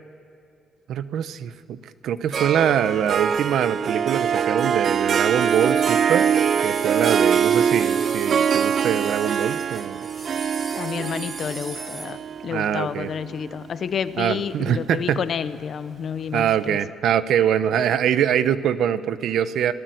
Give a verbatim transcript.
No recuerdo si fue creo que fue la la última película que sacaron de de Dragon Ball Super, que fue la de no sé si si te guste Dragon Ball o A mi hermanito le gusta le Ah, gustaba cuando okey. era chiquito, así que Ah. vi lo que vi con él, digamos, no vi más Ah, que okey. eso. Ah, okey, bueno, a ahí ahí discúlpame, porque yo sí